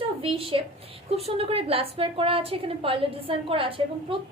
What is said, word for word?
V shape, খুব সুন্দর করে গ্লাস ওয়ার্ক করা আছে, এখানে পার্লের ডিজাইন করা আছে এবং